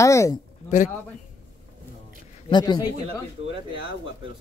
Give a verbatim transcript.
A ver, no, pero... No, no. Es que aceite, la pintura de agua, pero